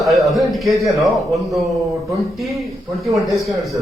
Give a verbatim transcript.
ಹದಿನೆಂಟು ಕೆಜಿಯನ್ನು ಒಂದು twenty twenty one ಡೇಸ್ಗೆ ನಡೆಸಿದ್ರು.